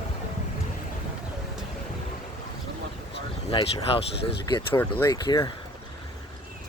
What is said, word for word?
Nicer houses as you get toward the lake here.